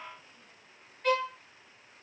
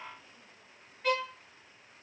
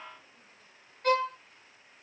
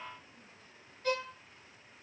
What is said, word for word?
(no speech)